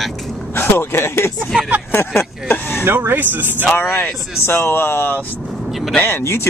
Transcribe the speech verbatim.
Okay. Just kidding. No racists. No All right. Racists. So, uh, man, YouTube.